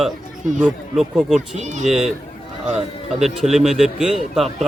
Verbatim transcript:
লক্ষ্য করছি যে তাদের ছেলে মেয়েদেরকে